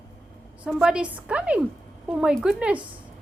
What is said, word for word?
Somebody's coming! Oh my goodness!